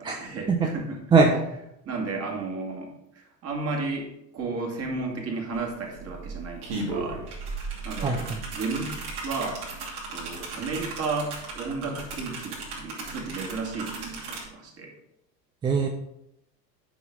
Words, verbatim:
はい。なんで、あのあんまりこう専門的に話せたりするわけじゃないんですが、はい、自分はアメリカ音楽研究っていうすごく珍しい研究をしてまして、えー